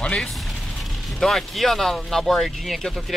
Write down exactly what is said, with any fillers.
Olha isso. Então aqui, ó, na, na bordinha aqui eu tô criando